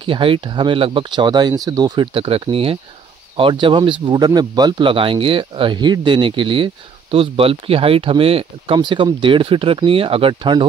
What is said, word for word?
की हाइट हमें लगभग चौदह इंच से दो फीट तक रखनी है। और जब हम इस ब्रूडर में बल्ब लगाएंगे हीट देने के लिए, तो उस बल्ब की हाइट हमें कम से कम डेढ़ फीट रखनी है। अगर ठंड हो